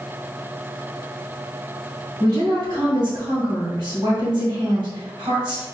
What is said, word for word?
We do not come as conquerors, weapons in hand, hearts